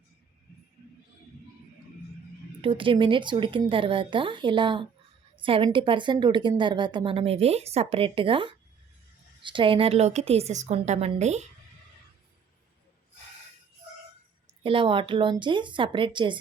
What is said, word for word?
Two three minutes ఉడికిన తర్వాత ఇలా సెవెంటీ పర్సెంట్ ఉడికిన తర్వాత మనం ఇవి సపరేట్గా స్ట్రైనర్లోకి తీసేసుకుంటామండి. ఇలా వాటర్లోంచి సపరేట్ చేసి